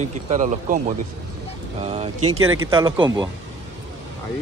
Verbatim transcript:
Quitar a los combos, dice. Uh, ¿Quién quiere quitar los combos?